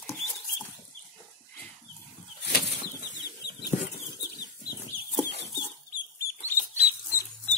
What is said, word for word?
(no speech)